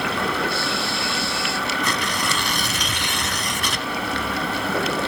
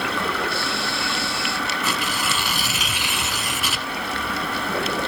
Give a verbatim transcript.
(no speech)